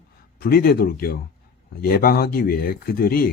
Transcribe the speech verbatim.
분리되도록요 예방하기 위해 그들이